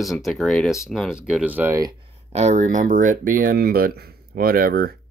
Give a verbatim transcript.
isn't the greatest, not as good as I, I remember it being, but whatever.